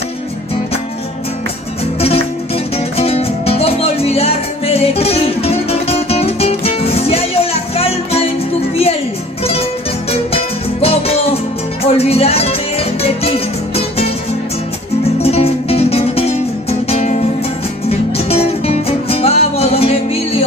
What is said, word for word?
¿Cómo olvidarme de ti? Si hallo la calma en tu piel, ¿cómo olvidarme de ti? Vamos, don Emilio.